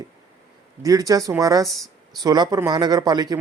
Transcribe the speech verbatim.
दीडच्या सुमारास सोलापूर महानगरपालिकेमध्ये